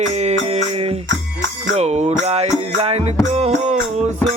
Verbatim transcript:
দৌড়াই যাইন গো।